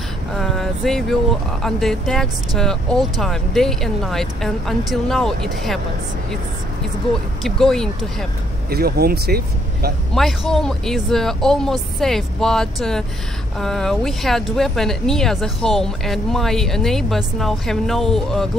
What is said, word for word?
Uh, they will under text uh, all time, day and night, and until now it happens. It's it's go keep going to happen. Is your home safe? But my home is uh, almost safe, but uh, uh, we had weapon near the home, and my neighbors now have no uh,